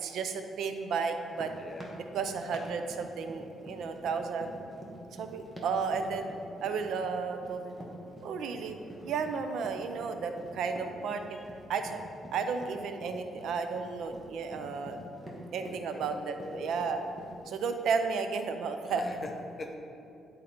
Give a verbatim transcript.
It's just a thin bike, but it costs a hundred something, you know, thousand. Sabi, uh, and then I will uh, told him, oh really? Yeah, mama, you know that kind of party. I, I don't even anything. I don't know yeah, uh, anything about that. Yeah. So don't tell me again about that.